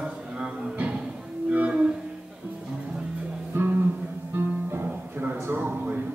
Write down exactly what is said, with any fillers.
Can I talk, please?